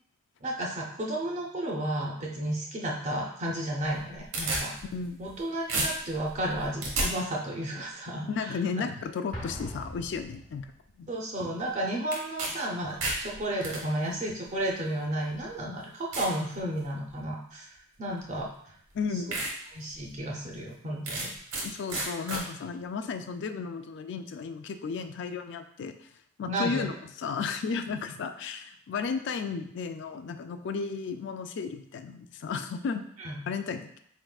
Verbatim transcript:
なんかさ、子供の頃は別に好きだった感じじゃないのね。なんか、うん、大人になって分かる味のうまさというかさ。なんかね、なんかとろっとしてさ、美味しいよね。なんかそうそう、なんか日本のさ、まあ、チョコレートとか、まあ、安いチョコレートにはない、なんなんだろう、カカオの風味なのかな。なんか、うん、すごい美味しい気がするよ、本当に。そうそう、なんかさ、いやまさにそのデブの元のリンツが今結構家に大量にあって、まあ、というのもさ、いやなんかさ、バレンタインデーのなんか残り物セールみたいなのでさ、バレンタインだっけ